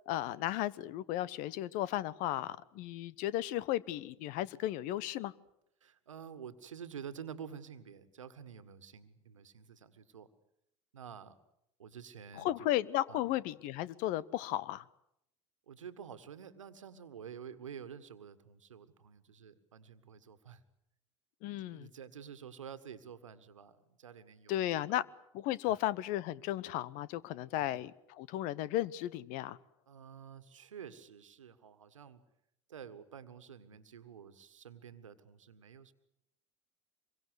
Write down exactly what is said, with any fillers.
呃，男孩子如果要学这个做饭的话，你觉得是会比女孩子更有优势吗？呃，我其实觉得真的不分性别，只要看你有没有心，有没有心思想去做。那我之前就会不会那会不会嗯。比女孩子做得不好啊？我觉得不好说，那那像是我也有我也有认识我的同事，我的朋友就是完全不会做饭。就是嗯。这就是说说要自己做饭是吧？家里连油对呀，那不会做饭不是很正常吗？就可能在普通人的认知里面啊。呃，确实是哈，好像在我办公室里面，几乎我身边的同事没有什